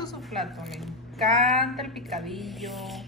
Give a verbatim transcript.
su plato, le encanta el picadillo.